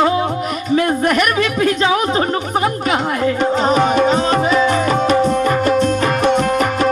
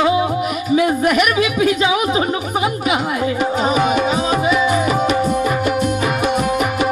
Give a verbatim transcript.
हो, मैं जहर भी पी जाऊं तो नुकसान कहाँ है।